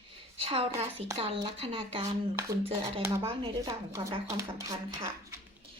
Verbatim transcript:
ชาวราศีกันลัคนากันคุณเจออะไรมาบ้างในเรื่องราวของความรักความสัมพันธ์ค่ะ